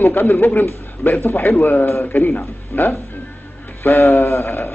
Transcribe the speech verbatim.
وكان المجرم بقت صفه حلوه كريمه ها ف